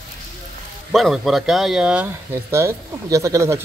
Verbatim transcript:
Bueno, pues por acá ya está esto. Ya saqué la salchicha.